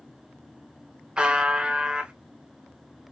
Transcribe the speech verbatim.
(no speech)